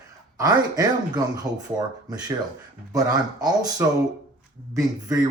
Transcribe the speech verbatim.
I am gung-ho for Michelle, but I'm also being very